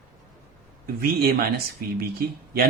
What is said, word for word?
V A minus we B की, यानी